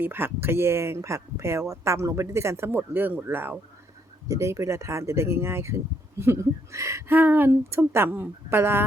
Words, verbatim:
มีผักขยงผักแพรวตำลงไปด้วยกันทั้งหมดเรื่องหมดราวจะได้เวลาทานจะได้ง่ายๆขึ้นทานส้มตำปลา